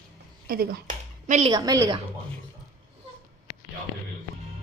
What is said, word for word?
ఇదిగో మెల్లిగా మెల్లిగా